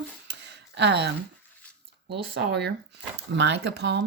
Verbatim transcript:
Um, Will Sawyer, Micah Palmer.